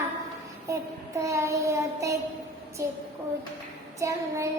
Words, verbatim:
എത്രയോ തെറ്റിക്കുറ്റങ്ങൾ